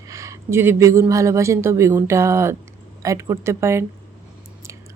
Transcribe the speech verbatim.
যদি বেগুন ভালোবাসেন তো বেগুনটা অ্যাড করতে পারেন।